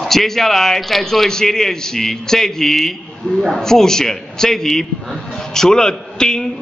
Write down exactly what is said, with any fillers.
接下来再做一些练习，这一题复选，这一题除了丁。